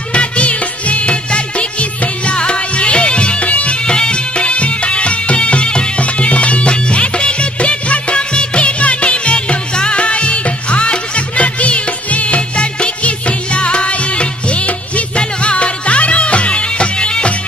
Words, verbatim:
(no speech)